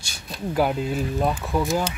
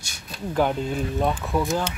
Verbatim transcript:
गाड़ी लॉक हो गया।